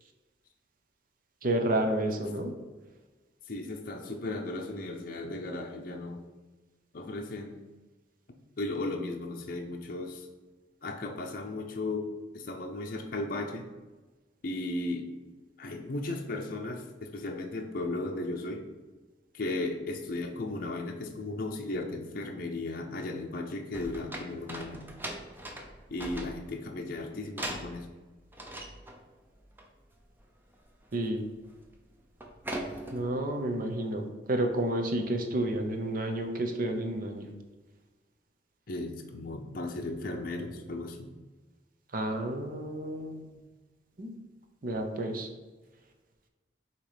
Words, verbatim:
Qué raro eso, ¿no? Sí, se están superando las universidades de garaje, ya no ofrecen o lo, o lo mismo, no sé, hay muchos, acá pasa mucho, estamos muy cerca al valle y hay muchas personas, especialmente en el pueblo donde yo soy, que estudian como una vaina que es como un auxiliar de enfermería allá en el valle que dura como un año y la gente camella hartísimo con eso. Sí, no, me imagino. Pero ¿cómo así que estudian en un año? ¿Que estudian en un año? Es como para ser enfermeros o algo así. Ah, vea pues.